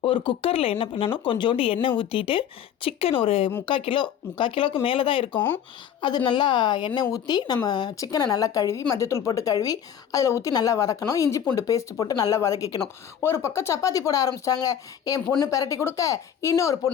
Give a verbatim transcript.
ஒரு குக்கரில் என்ன பண்ணணும், கொஞ்சோண்டு எண்ணெய் ஊற்றிட்டு சிக்கன் ஒரு முக்கால் கிலோ முக்கால் கிலோவுக்கு மேலே தான் இருக்கும். அது நல்லா எண்ணெய் ஊற்றி நம்ம சிக்கனை நல்லா கழுவி மஞ்சத்தூள் போட்டு கழுவி அதில் ஊற்றி நல்லா வதக்கணும். இஞ்சி பூண்டு பேஸ்ட்டு போட்டு நல்லா வதக்கிக்கணும். ஒரு பக்கம் சப்பாத்தி போட ஆரம்பிச்சிட்டாங்க என் பொண்ணு, பெரட்டி கொடுக்க இன்னொரு பொண்ணு